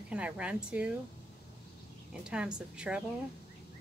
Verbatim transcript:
Can I run to in times of trouble?